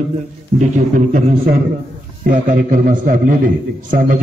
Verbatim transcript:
D के Kulkarni sir या कार्यक्रमास लाभलेले सामाजिक